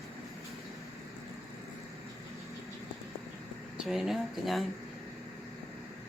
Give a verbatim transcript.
저희는 그냥